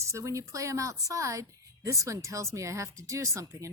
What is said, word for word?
So when you play them outside, this one tells me I have to do something. And